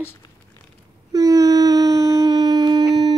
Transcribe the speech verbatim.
Hmm.